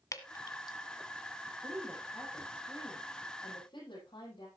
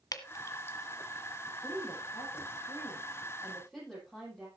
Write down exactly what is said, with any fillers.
Soon the carpet screamed, and the fiddler climbed down.